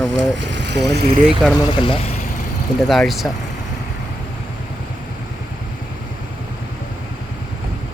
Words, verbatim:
നമ്മൾ ഫോണിൽ വീഡിയോയിൽ കാണുന്നവർക്കല്ല, ഇതിൻ്റെ താഴ്ച